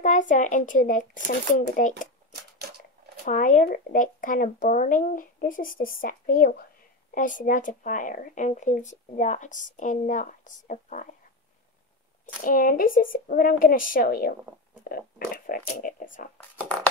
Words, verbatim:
guys are into like something with like fire, like kind of burning, this is the set for you. As lots of fire, it includes lots and lots of fire. And this is what I'm gonna show you. If I can get this off.